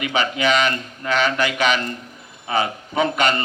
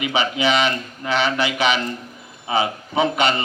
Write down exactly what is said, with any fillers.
ปฏิบัติงานนะฮะในการป้องกัน